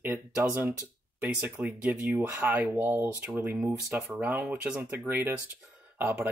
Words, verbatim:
It doesn't basically give you high walls to really move stuff around, which isn't the greatest, uh, but I